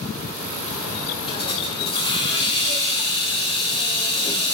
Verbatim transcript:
(no speech)